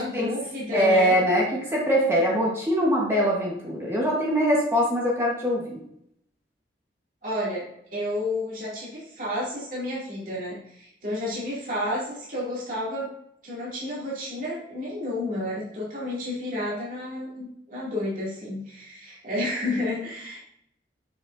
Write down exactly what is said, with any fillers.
Tem sido, É, né. né, que que você prefere, a rotina ou uma bela aventura? Eu já tenho minha resposta, mas eu quero te ouvir. Olha, eu já tive fases da minha vida, né. Então eu já tive fases que eu gostava que eu não tinha rotina nenhuma, eu era totalmente virada na na doida, assim.